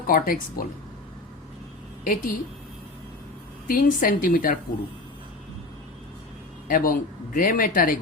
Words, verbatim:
Cortex বলে। এটি তিন সেন্টিমিটার পুরু এবং গ্রে ম্যাটারে